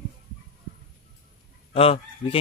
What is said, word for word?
Uh, we can